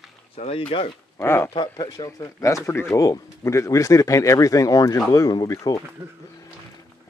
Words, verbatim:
So there you go. Wow. Type pet shelter. That's pretty three. cool. We just, we just need to paint everything orange and blue and we'll be cool.